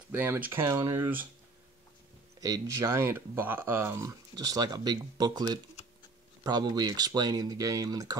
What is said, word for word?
damage counters, a giant, bo um, just like a big booklet, probably explaining the game and the card.